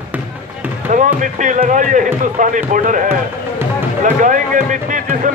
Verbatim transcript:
तमाम मिट्टी लगाइए, हिंदुस्तानी बॉर्डर है, लगाएंगे मिट्टी जिसमें